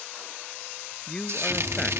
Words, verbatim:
You are a fact